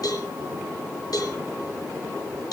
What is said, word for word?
(no speech)